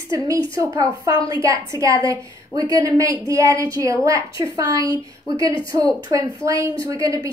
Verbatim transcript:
to meet up, our family get together. We're going to make the energy electrifying. We're going to talk twin flames. We're going to be